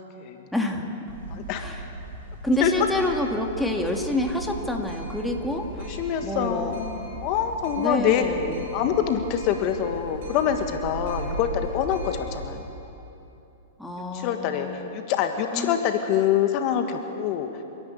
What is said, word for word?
근데 실제로도 그렇게 열심히 하셨잖아요. 그리고 열심히 했어요. 뭐 어 정말 네. 네 아무것도 못했어요 그래서. 그러면서 제가 유월 달에 번아웃까지 왔잖아요. 육 칠월 달에 아. 육 아 육 칠월 달에 그 상황을 겪고